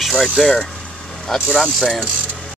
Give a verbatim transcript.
Right there. That's what I'm saying.